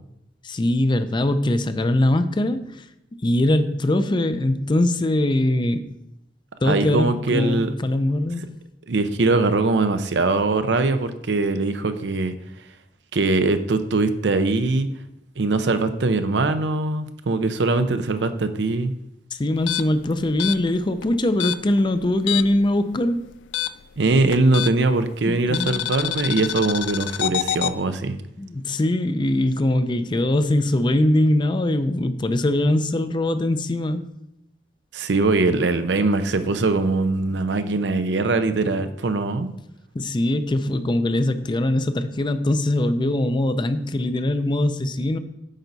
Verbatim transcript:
Sí, ¿verdad? Porque le sacaron la máscara y era el profe, entonces todos Ahí quedaron como que como el, para la muerte. y el Giro agarró como demasiado rabia porque le dijo que, que tú estuviste ahí y no salvaste a mi hermano, como que solamente te salvaste a ti. Sí, más encima el profe vino y le dijo, pucha, pero es que él no tuvo que venirme a buscar. Eh, él no tenía por qué venir a salvarme y eso como que lo enfureció o así. Sí, y como que quedó así súper indignado y por eso le lanzó el robot encima. Sí, porque el, el Baymax se puso como una máquina de guerra literal, pues no. Sí, es que fue como que le desactivaron esa tarjeta, entonces se volvió como modo tanque, literal, modo asesino.